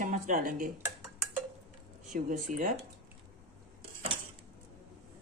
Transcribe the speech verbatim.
चम्मच डालेंगे sugar syrup.